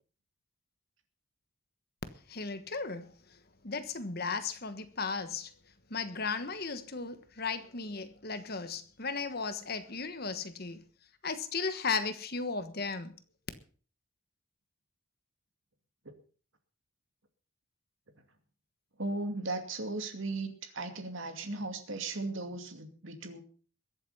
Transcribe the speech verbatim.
Hey, later. That's a blast from the past. My grandma used to write me letters when I was at university. I still have a few of them. Oh, that's so sweet. I can imagine how special those would be too.